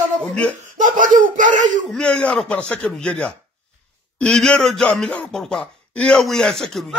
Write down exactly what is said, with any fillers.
Nobody will bury you. Me ya ro para second ujedia. Ibi ro ja mi la ro para. Iye wi ya second